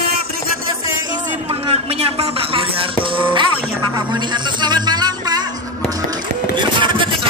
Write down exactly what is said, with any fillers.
Berikutnya saya izin menyapa Bapak Budi Harto. Oh iya, Bapak Budi Harto. Selamat malam, Pak. Selamat malam.